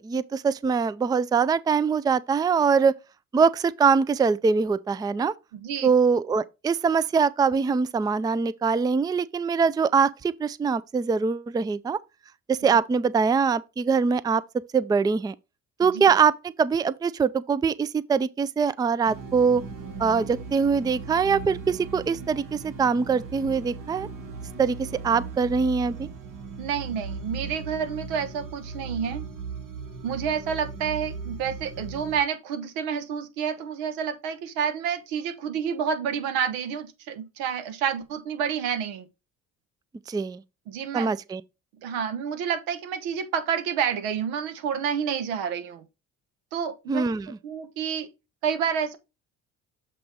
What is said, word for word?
ये तो सच में बहुत ज़्यादा टाइम हो जाता है और वो अक्सर काम के चलते भी होता है ना? जी। तो अ, इस समस्या का भी हम समाधान निकाल लेंगे, लेकिन मेरा जो आखिरी प्रश्न आपसे ज़रूर रहेगा, जैसे जी, आपने बताया आपके घर में आप सबसे बड़ी हैं, तो क्या जी। आपने कभी अपने छोटों को भी इसी तरीके से अ, रात को अ, जगते हुए देखा है या फिर किसी को इस तरीके से काम करते हुए देखा है, जिस तरीके से आप कर रही हैं अभी? नहीं, नहीं, मेरे घर में तो ऐसा कुछ नहीं है। मुझे ऐसा लगता है वैसे जो मैंने खुद से महसूस किया है, तो मुझे ऐसा लगता है कि शायद मैं चीज़ें खुद ही बहुत बड़ी बना दे रही हूँ, श चाहे शायद वो उतनी बड़ी है नहीं। जी, जी, मैं समझ गई। हाँ, मुझे लगता है कि मैं चीज़ें पकड़ के बैठ गई हूँ, मैं उन्हें छोड़ना ही नहीं चाह रही हूँ। तो मैं हुँ। सोचती हूँ कि कई बार ऐसा